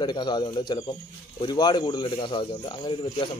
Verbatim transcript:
എടുക്കാൻ സാധ്യതയുണ്ട്, ചിലപ്പം ഒരുപാട് കൂടുതൽ എടുക്കാൻ സാധ്യതയുണ്ട്. അങ്ങനെ ഒരു വ്യത്യാസം